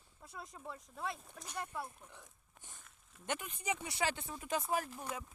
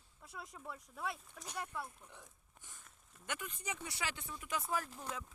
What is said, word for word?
Пошел еще больше. Давай, подвигай палку. Да тут снег мешает, если вот тут асфальт был, я